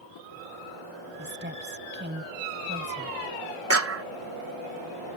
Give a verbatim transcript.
The steps came closer.